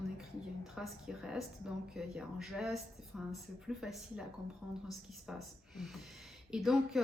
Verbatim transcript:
On écrit, il y a une trace qui reste, donc il y a un geste, enfin, c'est plus facile à comprendre ce qui se passe. Mm-hmm. Et donc,